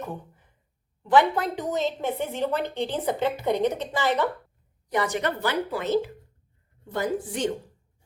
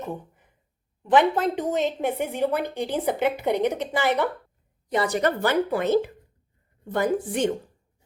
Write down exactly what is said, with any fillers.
देखो one point two eight में से zero point one eight subtract करेंगे तो कितना आएगा, यहाँ आ जाएगा वन पॉइंट वन जीरो।